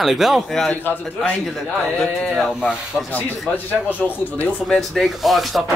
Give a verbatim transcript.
Eigenlijk wel. Ja, gaat het uiteindelijk ja, ja, ja, ja, ja. wel, maar, maar precies, wat je zegt was wel goed, want heel veel mensen denken, oh ik stap